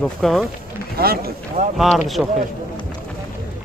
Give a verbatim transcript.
Hardı çox xeyir.